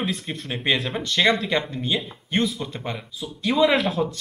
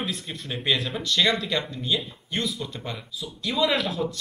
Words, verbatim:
ডিসক্রিপশনে পেয়ে যাবেন, সেখান থেকে আপনি নিয়ে ইউজ করতে পারেন। সো ইউআরএলটা হচ্ছে